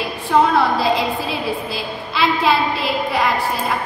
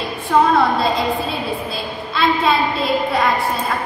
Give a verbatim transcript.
shown on the L C D display and can take action